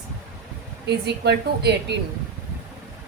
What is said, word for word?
is equal to eighteen.